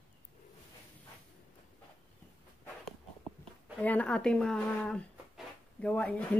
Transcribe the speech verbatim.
Ayan ang ating mga gawain.